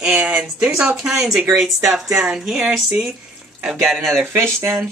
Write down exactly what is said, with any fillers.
And there's all kinds of great stuff down here. See, I've got another fish down